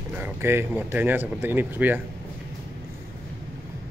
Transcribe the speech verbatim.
Nah, oke, modelnya seperti ini bosku ya.